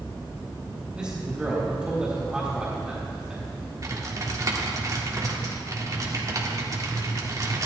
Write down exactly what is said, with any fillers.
This is the girl who told us to watch Rocky Mountain.